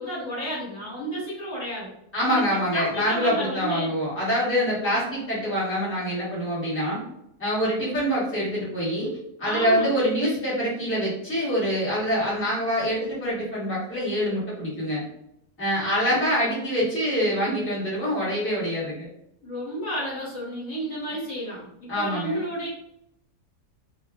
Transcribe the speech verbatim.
அது உடையாதுங்க. அந்த சீக்கிரம் உடையாது. ஆமாங்க, ஆமாங்க. பிளாஸ்டிக் நாங்களும் டம்ளர் அப்படித்தான் வந்து வாங்குவோம். அதாவது அந்த பிளாஸ்டிக் தட்டு வாங்காம நாங்க என்ன பண்ணுவோம் அப்படின்னா, அ ஒரு டிஃபன் பாக்ஸ் எடுத்துட்டு போயி, அதுல வந்து ஆமாங்க. ஒரு நியூஸ் பேப்பர கீழ வச்சு, ஒரு அதுல அது நாங்க வ எடுத்துட்டு போற டிஃபன் பாக்ஸ்ல ஏழு முட்டை பிடிக்குங்க. அ அழகா அடுக்கி வச்சு வாங்கிட்டு வந்துருவோம். உடையவே உடையாதுங்க. ரொம்ப அழகா சொன்னீங்க. இந்த மாரி செய்யலாம். இப்ப ஆமாங்க. நம்மளுடைய